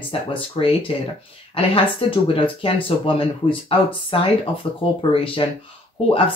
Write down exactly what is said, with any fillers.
that was created. And it has to do with a Cancer woman who is outside of the corporation, who have